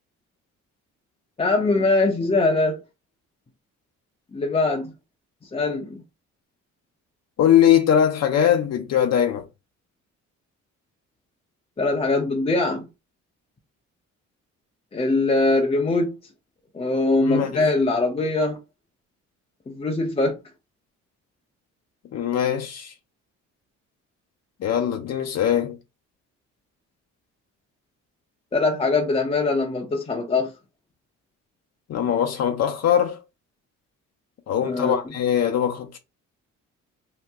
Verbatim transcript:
يا عم ماشي سهلة. اللي بعده. اسألني. قول لي ثلاث حاجات بتبيع دايما. ثلاث حاجات بتضيع. ال- الريموت، ومفتاح ماشي. العربية، وفلوس الفك. ماشي. يلا اديني سؤال. ثلاث حاجات بتعملها لما بتصحى متأخر. لما بصحى متأخر أقوم طبعا آه. إيه يا دوبك أحط